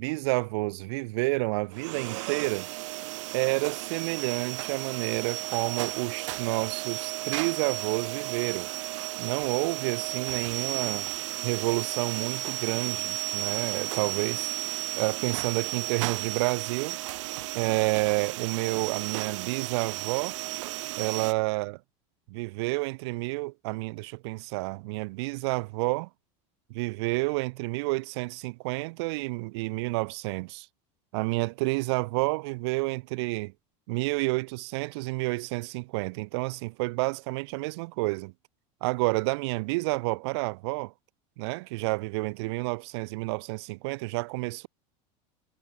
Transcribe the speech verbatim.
bisavós viveram a vida inteira era semelhante à maneira como os nossos trisavós viveram. Não houve assim nenhuma revolução muito grande, né? Talvez, pensando aqui em termos de Brasil, é, o meu, a minha bisavó, ela viveu entre mil, a minha, deixa eu pensar, minha bisavó viveu entre mil oitocentos e cinquenta e, e mil e novecentos. A minha trisavó viveu entre mil e oitocentos e mil oitocentos e cinquenta. Então, assim, foi basicamente a mesma coisa. Agora, da minha bisavó para a avó, né, que já viveu entre mil e novecentos e mil novecentos e cinquenta, já começou